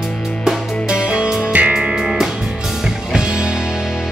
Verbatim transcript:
(no speech)